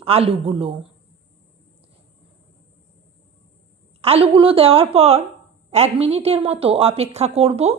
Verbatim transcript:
আলুগুলো আলুগুলো দেওয়ার পর এক মিনিটের মতো অপেক্ষা করব।